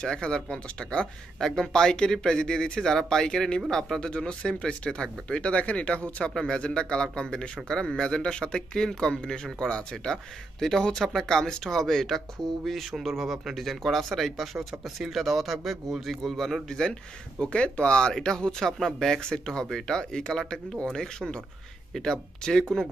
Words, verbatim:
এক হাজার পঞ্চাশ টাকা একদম পাইকারি প্রাইসে দিয়ে দিচ্ছি। যারা পাইকারি নেবেন আপনাদের জন্য সেম প্রাইসটাই থাকবে। তো এটা দেখেন, এটা হচ্ছে আপনার ম্যাজেন্ডা কালার কম্বিনেশন করা, ম্যাজেন্ডার সাথে ক্রিম কম্বিনেশন করা আছে এটা। তো এটা হচ্ছে আপনার কামিজটা হবে, এটা খুবই সুন্দরভাবে আপনার ডিজাইন করা আছে। আর এই পাশে হচ্ছে আপনার সিলটা দেওয়া থাকবে গোলজি গোল বানোর ডিজাইন। ওকে, তো আর এটা হচ্ছে আপনার ব্যাক সাইডটা হবে, এটা এই কালারটা কিন্তু অনেক সুন্দর, এটা যে কোনো